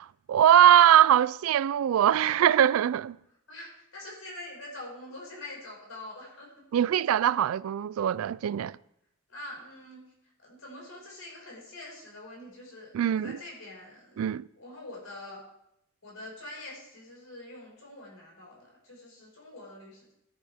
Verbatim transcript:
哇，好羡慕哦！但是现在也在找工作，现在也找不到了。你会找到好的工作的，真的。那嗯，呃怎么说？这是一个很现实的问题，就是我在嗯这边，嗯然后我的我的专业其实是用中文拿到的，就是是中国的律师证。